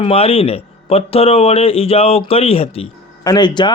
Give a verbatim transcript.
મારીને પથ્થરો વડે ઈજાઓ કરી હતી અને